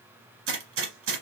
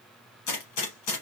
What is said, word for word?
(no speech)